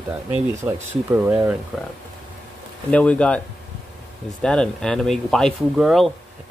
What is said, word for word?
that. Maybe it's like super rare and crap. And then we got, is that an anime waifu girl?